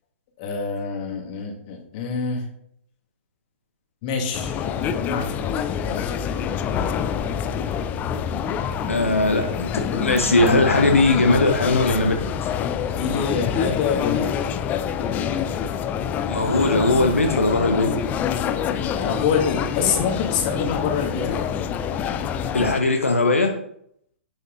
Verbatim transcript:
آه، آه، آه، آه. ماشي. نبدأ آه ماشي. هل الحاجة دي جماد ولا حيوان ولا نبات؟ دي حاجة موجودة جوه البيت ولا بره البيت؟ جوه البيت بس ممكن تستخدمها بره البيت. الحاجة دي كهربائية؟